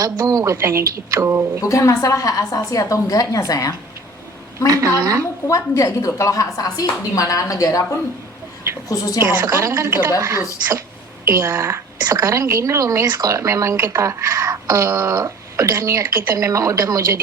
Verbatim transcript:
Bu katanya gitu. Bukan masalah hak asasi atau enggaknya sayang. Mental uh-huh. kamu kuat enggak gitu. Kalau hak asasi di mana negara pun khususnya ya, sekarang kan juga kita bagus. Se- Iya, sekarang gini loh Miss, kalau memang kita uh, udah niat kita memang udah mau jadi